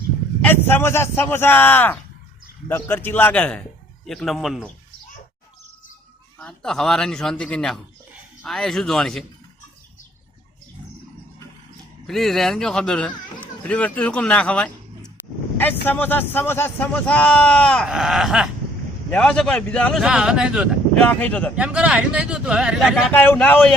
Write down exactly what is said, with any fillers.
એ સમોસા સમોસા ડક્કરચી લાગે છે એક નંબરનો. આ તો હવારાની શાંતિ કરી નાખું. આ એ શું જોવાની છે? ફ્રી રહે જો ખબર છે. ફ્રી વસ્તુ શું કેમ ના ખવાય? એ સમોસા સમોસા સમોસા લેવા છે કોઈ બીજા? હાલો નહીં જોતા, ખાઈ જોતા એમ કરો. હારી નહીં જોતું કાકા, એવું ના હોય.